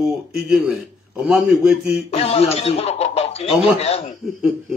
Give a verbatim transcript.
ije me o mami weti isi atu o